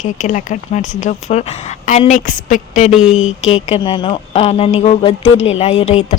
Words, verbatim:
Cake ಎಲ್ಲ cut ಮಾಡಿಸಿದ್ರು. Full unexpected ಈ ಕೇಕ್ ನಾನು ನನಗೂ ಗೊತ್ತಿರಲಿಲ್ಲ ಇವರೇ ಈ ಥರ